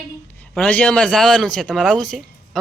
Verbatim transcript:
પણ હજી અમારે જવાનું છે, તમારે આવું છે?